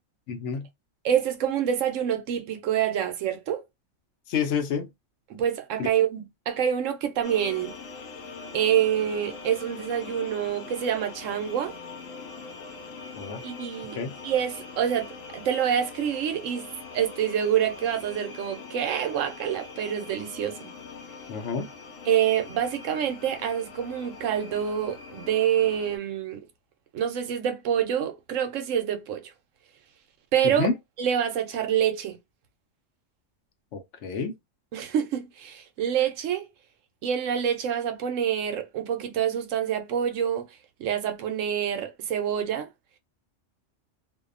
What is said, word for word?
Ujú. Este es como un desayuno típico de allá, ¿cierto? Sí, sí, sí. Pues acá hay, un- acá hay uno que también eh, es un desayuno que se llama changua Ah, ok. y, y es, o sea, te lo voy a escribir y s- estoy segura que vas a hacer como, ¿qué? Guácala, pero es delicioso. Ajá. Eh, básicamente haces como un caldo de, mm, no sé si es de pollo, creo que sí es de pollo, pero Ujú. le vas a echar leche. Ok. Leche y en la leche vas a poner un poquito de sustancia de pollo, le vas a poner cebolla